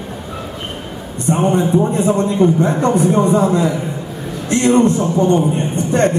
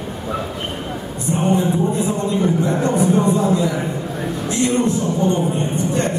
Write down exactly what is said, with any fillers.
Za moment dłonie zawodników będą związane i ruszą ponownie. Wtedy